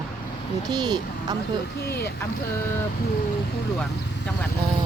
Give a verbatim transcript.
อยู่ที่อำเภอที่อำเภอภูภูหลวงจังหวัดเลย